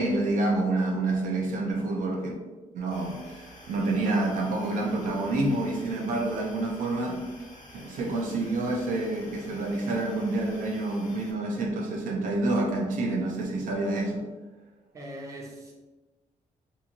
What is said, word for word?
digamos, una, una selección de fútbol que no, no tenía tampoco gran protagonismo y sin embargo de alguna forma se consiguió ese, que se realizara el Mundial en el año mil novecientos sesenta y dos acá en Chile, no sé si sabías eso.